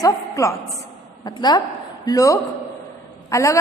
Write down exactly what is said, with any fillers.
of clothes, मतलब लोग अलग